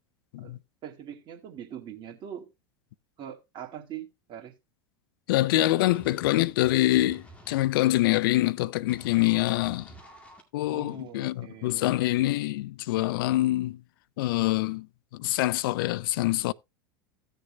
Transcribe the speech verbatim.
Eee, spesifiknya tuh B dua B-nya tuh ke apa sih, Faris? Jadi aku kan backgroundnya dari chemical engineering atau teknik kimia. Aku Oh, ya, oke. perusahaan ini jualan eh, sensor ya, sensor.